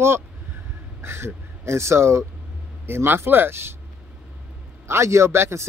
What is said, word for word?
fuck? And so in my flesh, I yelled back and said,